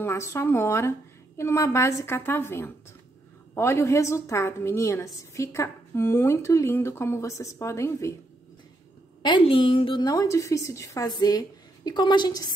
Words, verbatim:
um laço amora e numa base catavento. Olha o resultado, meninas, fica muito lindo, como vocês podem ver. É lindo, não é difícil de fazer, e como a gente